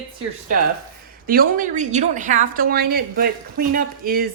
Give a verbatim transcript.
It's your stuff. The only re you don't have to line it, but cleanup is